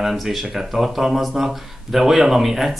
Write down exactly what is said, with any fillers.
elemzéseket tartalmaznak, de olyan, ami egyszer